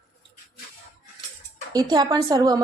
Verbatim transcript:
इथे आपण सर्व